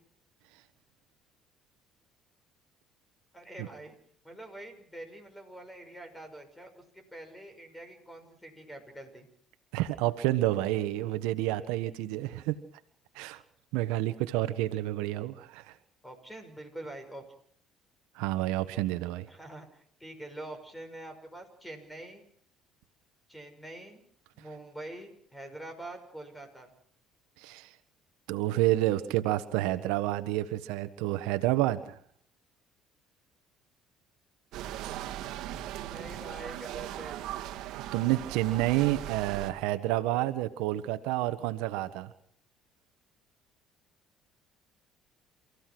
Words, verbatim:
अरे भाई, मतलब वही दिल्ली, मतलब वो वाला एरिया हटा दो। अच्छा, उसके पहले इंडिया की कौन सी सिटी कैपिटल थी? ऑप्शन दो भाई, मुझे नहीं आता ये चीजें। मैं खाली कुछ और खेलने में बढ़िया हूँ। ऑप्शन, बिल्कुल भाई, ऑप्शन। हाँ भाई, ऑप्शन दे दो भाई। ठीक है, लो ऑप्शन है आपके पास। चेन्नई, चेन्नई, मुंबई, हैदराबाद, कोलकाता। तो फिर उसके पास तो हैदराबाद ही है, फिर शायद तो हैदराबाद। नहीं भाई, गलत है। तुमने चेन्नई, अ, हैदराबाद, कोलकाता और कौन सा कहा था?